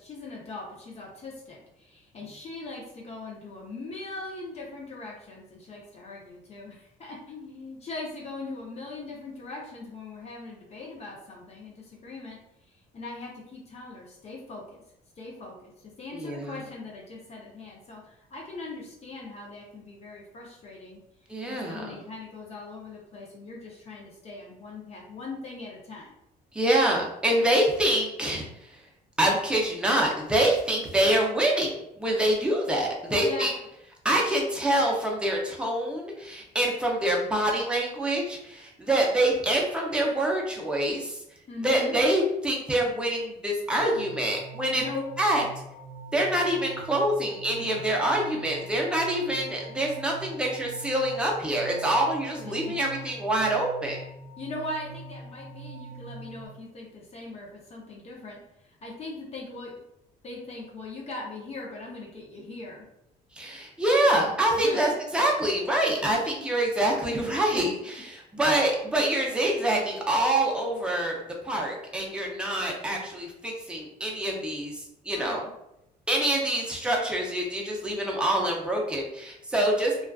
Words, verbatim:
She's an adult, but she's autistic. And she likes to go into a million different directions, and she likes to argue too. She likes to go into a million different directions when we're having a debate about something, a disagreement, and I have to keep telling her, stay focused, stay focused. Just answer yeah. the question that I just said at hand. So I can understand how that can be very frustrating. Yeah. It kind of goes all over the place, and you're just trying to stay on one path, one thing at a time. Yeah, and they think, I kid you not, they think they are winning when they do that. They yeah. think, I can tell from their tone and from their body language that they, and from their word choice, mm-hmm. that they think they're winning this argument, when in fact, they're not even closing any of their arguments. They're not even, there's nothing that you're sealing up here. It's all, you're just leaving everything wide open. You know what, I think that might be, and you can let me know if you think the same or if it's something different. I think that they, well, they think, well, you got me here, but I'm going to get you here. Yeah, I think that's exactly right. I think you're exactly right. But but you're zigzagging all over the park, and you're not actually fixing any of these, you know, any of these structures. You're just leaving them all unbroken. So just